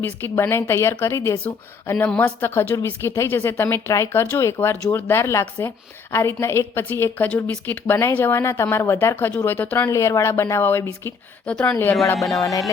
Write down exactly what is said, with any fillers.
Biscuit બનાવીને તૈયાર કરી દેશું અને મસ્ત ખજૂર બિસ્કિટ થઈ જશે. તમે ટ્રાય કરજો એકવાર, જોરદાર લાગશે. આ રીતના એક પછી એક ખજૂર બિસ્કિટ બનાવી જવાના. તમારે વધારે ખજૂર હોય તો ત્રણ લેયરવાળા બનાવવા હોય બિસ્કિટ તો ત્રણ લેયરવાળા બનાવવાના. એટલે